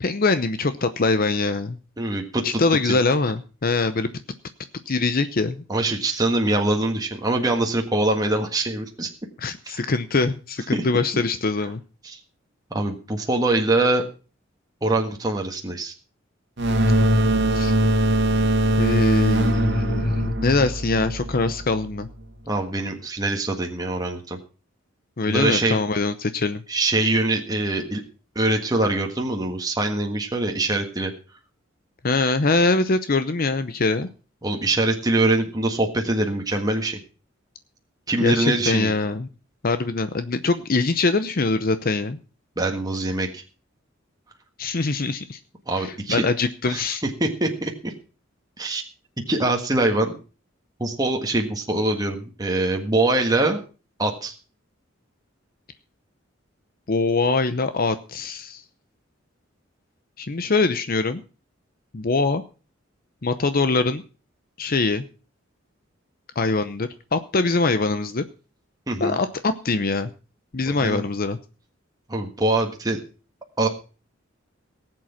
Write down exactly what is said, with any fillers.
Penguen değil mi? Çok tatlı hayvan ya. Değil mi? Böyle pıt pıt Çita da pıt yürü- güzel ama. He, böyle pıt pıt pıt pıt pıt yürüyecek ya. Ama şimdi çıtanın da miyavladığını düşün. Ama bir anda seni kovalamaya da başlayabilir. Sıkıntı. Sıkıntı başlar işte o zaman. Abi Buffalo ile orangutan arasındayız. Ee, ne dersin ya? Çok kararsız kaldım ben. Abi benim finalist adayım ya orangutan. Öyle Böyle mi? Tamam, şey hadi onu seçelim. şey yönü e, il- öğretiyorlar, gördün mü bunu? Bu sign language var ya, işaret dili. He, he, evet evet gördüm ya bir kere. Oğlum işaret dili öğrenip bunda sohbet ederim, mükemmel bir şey. Kim bilir ne Gerçekten düşünüyor? ya. Harbiden. Ne- Çok ilginç şeyler düşünüyordur zaten ya. Ben muz yemek. Abi Ben iki acıktım. iki asil hayvan. Buffalo şey buffalo diyorum. Ee, boğa ile at. Boğayla at. Şimdi şöyle düşünüyorum. Boğa matadorların şeyi hayvanıdır. At da bizim hayvanımızdır. Hı Ben hı. at, at diyeyim ya. Bizim Abi hayvanımızdır at. abi boğa bir de a-